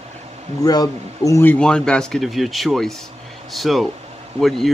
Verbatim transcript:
grab only one basket of your choice. So what you